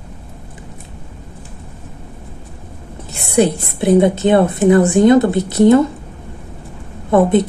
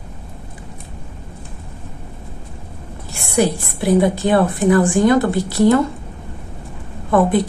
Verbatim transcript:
Seis, prendo aqui, ó, finalzinho do biquinho, ó, o biquinho